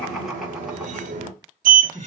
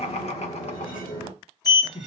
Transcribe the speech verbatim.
(no speech)